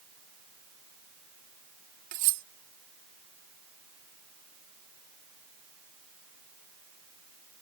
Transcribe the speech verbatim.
(no speech)